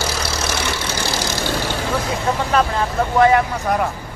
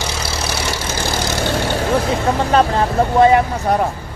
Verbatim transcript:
वो सिस्टम मतलब अपने आप लगवाया सारा।